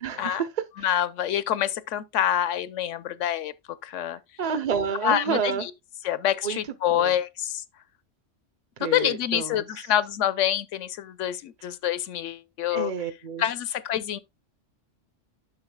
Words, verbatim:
Amava. E aí começa a cantar, aí lembro da época. Aham, Ah, uma aham. delícia. Backstreet Muito bom. Boys. Tudo ali do início do Pronto. final dos noventa, início do dois dos dois mil, É. traz essa coisin